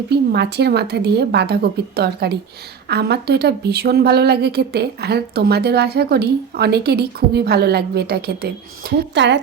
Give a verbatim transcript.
Copy মাছের মাথা দিয়ে বাঁধাকপির তরকারি। আমার তো এটা ভীষণ ভালো লাগে খেতে, আর তোমাদেরও আশা করি অনেকেরই খুবই ভালো লাগবে এটা খেতে। খুব তাড়াতাড়ি